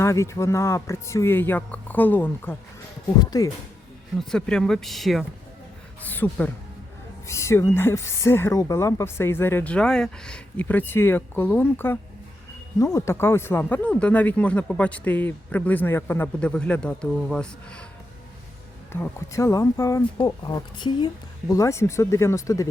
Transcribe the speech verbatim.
Навіть вона працює як колонка. Ух ти! Ну це прям вообще супер. Все, все робить, лампа все і заряджає, і працює як колонка. Ну, от така ось лампа. Ну, да, навіть можна побачити приблизно, як вона буде виглядати у вас. Так, оця лампа по акції була сімсот дев'яносто дев'ять.